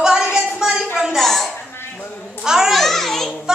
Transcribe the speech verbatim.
Nobody gets money from that. All right.